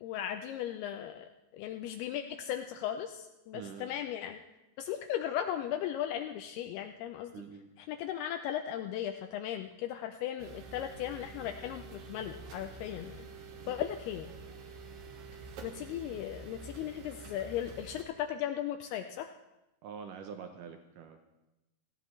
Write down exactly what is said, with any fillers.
وعديم ال يعني مش بيميك سنس خالص، بس إمم. تمام يعني. بس ممكن نجربها من باب اللي هو العلم بالشيء يعني، فاهم قصدي؟ إمم. إحنا كده معانا تلات أودية فتمام، كده حرفيًا التلات أيام اللي إحنا رايحينهم بيكملوا حرفيًا. باقول لك إيه، ما تيجي ما تيجي نحجز، هي ال الشركة بتاعتك دي عندهم ويب سايت صح؟ آه، أنا عايز أبعتها لِك.